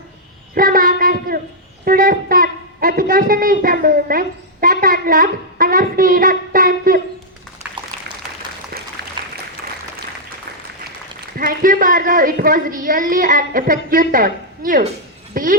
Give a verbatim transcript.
from Akash Group. Today's talk, education is the movement that unlocks our freedom. Thank you. Thank you, Bhargav. It was really an effective thought. News.